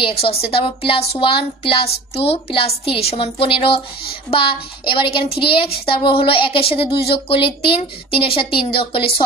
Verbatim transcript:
x হচ্ছে তারপর plus one plus two plus three সমান পনেরো বা এবার এখানে থ্রি এক্স তারপর হলো একের সাথে দুই যোগ করলে তিন তিনের সাথে তিন যোগ করলে